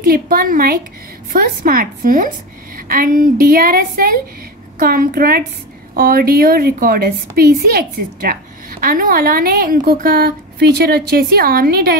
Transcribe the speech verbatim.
clip-on mic for smartphones, and D R S L, Comcrads, audio recorders, P C, et cetera. అను అలానే ఇంకొక feature వచ్చేసి omni